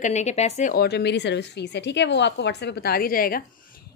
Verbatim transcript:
करने के पैसे और जो मेरी सर्विस फीस है, ठीक है, वो आपको व्हाट्सएप पे बता दिया जाएगा